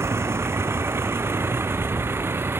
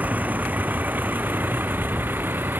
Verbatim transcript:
(no speech)